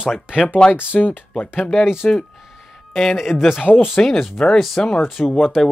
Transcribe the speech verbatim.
like pimp-like suit, like Pimp Daddy suit. And this whole scene is very similar to what they would